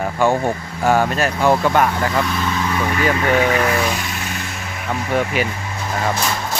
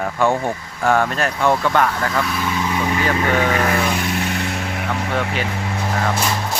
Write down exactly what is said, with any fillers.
เผาหกอ่าไม่ใช่เผากระบะนะครับส่งที่อำเภออำเภอเพนนะครับ